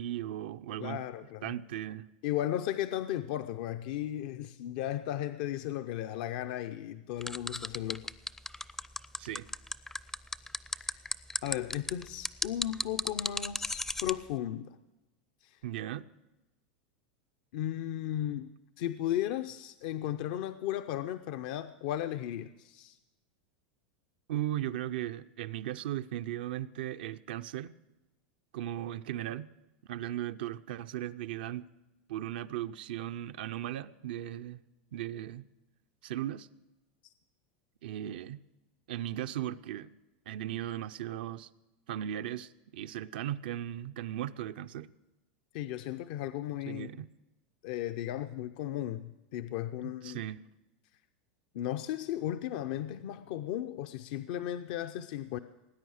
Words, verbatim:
o, o algún Claro, claro. cantante. Igual no sé qué tanto importa, porque aquí es- ya esta gente dice lo que le da la gana y todo el mundo se hace loco. Sí. A ver, esta es un poco más profunda. Ya. Mm, si pudieras encontrar una cura para una enfermedad, ¿cuál elegirías? Uh, yo creo que en mi caso definitivamente el cáncer, como en general, hablando de todos los cánceres de que dan por una producción anómala de, de células. Eh, en mi caso porque he tenido demasiados familiares y cercanos que han, que han muerto de cáncer. Sí, yo siento que es algo Así muy, que eh, digamos, muy común. Tipo, es un... sí. No sé si últimamente es más común o si simplemente hace cincuenta